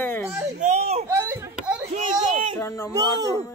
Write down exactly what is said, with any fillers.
No! Eddie! Eddie! Turn the motor.